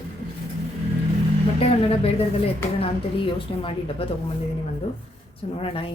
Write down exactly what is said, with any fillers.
ಬಟ್ಟೆಗಳನ್ನೆಲ್ಲ ಬೇರೆ ಬೇರೆದಲ್ಲೇ ಎತ್ತಿರೋಣ ಅಂತೇಳಿ ಯೋಚನೆ ಮಾಡಿ ಡಬ್ಬ ತೊಗೊಂಬಂದಿದ್ದೀನಿ ಒಂದು. ಸೊ ನೋಡೋಣ